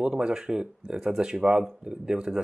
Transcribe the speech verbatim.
todo, mas eu acho que deve estar desativado, devo ter desativado.